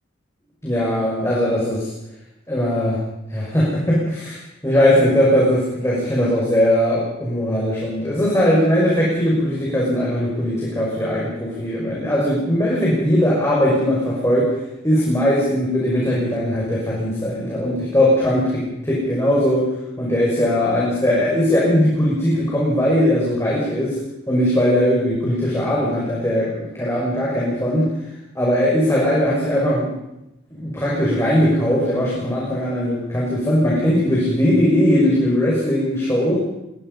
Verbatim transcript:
Ja, also das ist immer ja. Ich weiß nicht, das das ist das ich finde das auch sehr unmoralisch und es ist halt im Endeffekt viele Politiker sind einfach nur Politiker für ihr Eigenprofit. Im Ende also im Endeffekt jede Arbeit, die man verfolgt, ist meistens mit dem Hintergedanken halt der Verdienst dahinter. Und ich glaube, Trump tickt tickt genauso und der ist ja eines der er ist ja in die Politik gekommen, weil er so reich ist und nicht, weil er irgendwie politische Ahnung hat, da hat er, keine Ahnung, gar keine von. Aber er ist halt ein er hat sich einfach praktisch reingekauft. Er war schon von Anfang an eine bekannte Stunt. Man kennt ihn durch W W E, durch 'ne Wrestling-Show.